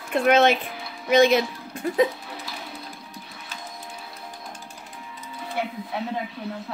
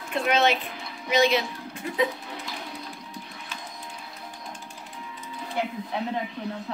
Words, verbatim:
Because we're, like, really good. Yeah, because Emmett actually knows how